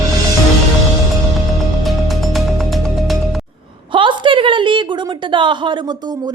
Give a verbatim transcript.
ಹಾಸ್ಟೆಲ್ಗಳಲ್ಲಿ ಗುಣಮಟ್ಟದ ಆಹಾರ ಮತ್ತು